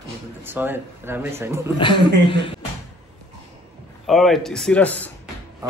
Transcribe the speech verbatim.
समय राम्रै छ नि। अलराइट सिरस